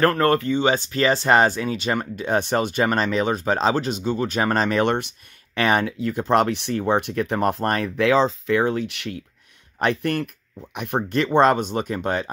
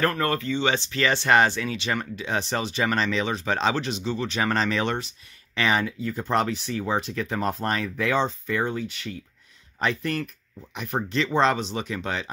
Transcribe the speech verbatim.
I don't know if U S P S has any Gem uh, sells Gemini mailers, but I would just Google Gemini mailers, and you could probably see where to get them offline. They are fairly cheap. I think, I forget where I was looking, but